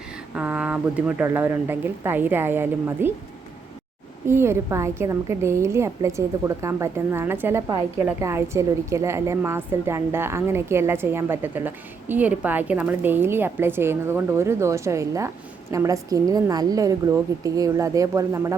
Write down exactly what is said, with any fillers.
ബുദ്ധിമുട്ടുള്ളവരുണ്ടെങ്കിൽ തൈരായാലും മതി. ഈ ഒരു പായ്ക്ക് നമുക്ക് ഡെയിലി അപ്ലൈ ചെയ്ത് കൊടുക്കാൻ പറ്റുന്നതാണ്. ചില പായ്ക്കുകളൊക്കെ ആഴ്ചയിൽ ഒരിക്കൽ അല്ലെങ്കിൽ മാസത്തിൽ രണ്ട് അങ്ങനെയൊക്കെയല്ല ചെയ്യാൻ പറ്റത്തുള്ളൂ. ഈ ഒരു പായ്ക്ക് നമ്മൾ ഡെയിലി അപ്ലൈ ചെയ്യുന്നത് കൊണ്ട് ഒരു ദോഷമില്ല. നമ്മുടെ സ്കിന്നിന് നല്ലൊരു ഗ്ലോ കിട്ടുകയുള്ളൂ. അതേപോലെ നമ്മുടെ